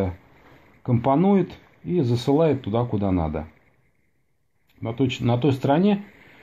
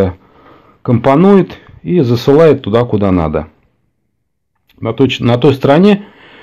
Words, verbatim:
компонует и засылает туда, куда надо. На той, на той стороне